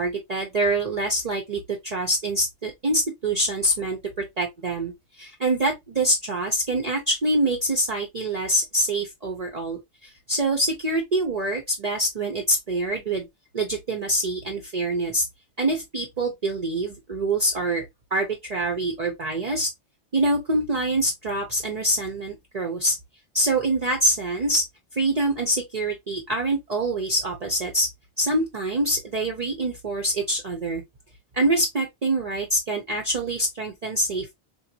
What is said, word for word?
targeted, they're less likely to trust inst- institutions meant to protect them. And that distrust can actually make society less safe overall. So, security works best when it's paired with legitimacy and fairness. And if people believe rules are arbitrary or biased, you know, compliance drops and resentment grows. So, in that sense, freedom and security aren't always opposites. Sometimes they reinforce each other. And respecting rights can actually strengthen safety